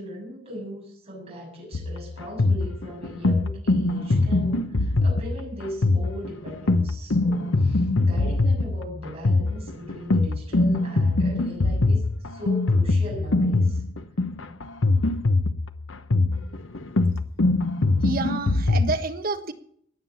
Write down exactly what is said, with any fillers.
Children to use some gadgets responsibly from a young age can uh, prevent this over dependence. So, guiding them about the balance between the digital and uh, real life is so crucial nowadays. Yeah, at the end of the